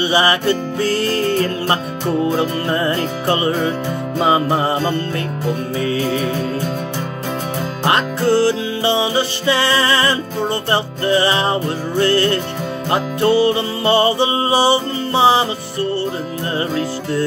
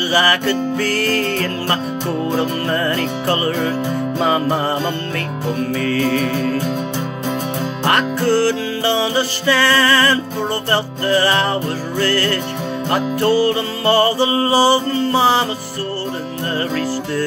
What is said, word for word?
I could be in my coat of many colors my mama made for me. I couldn't understand, for I felt that I was rich. I told them all the love mama sold in every stitch.